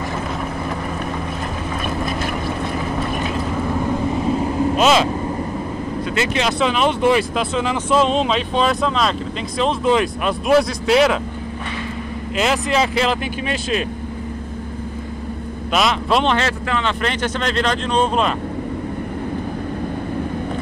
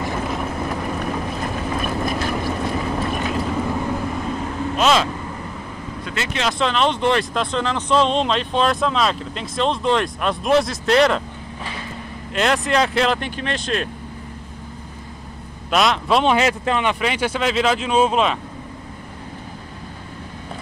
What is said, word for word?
Ó, você tem que acionar os dois. Você tá acionando só uma, aí força a máquina. Tem que ser os dois. As duas esteiras, essa e aquela tem que mexer. Tá? Vamos reto até lá na frente, aí você vai virar de novo lá.